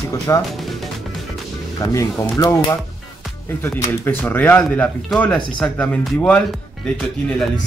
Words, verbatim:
ya, también con blowback. Esto tiene el peso real de la pistola, es exactamente igual. De hecho tiene la licencia